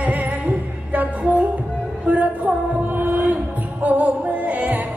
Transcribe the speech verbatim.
จะทุกข์ระทมโอ้แม่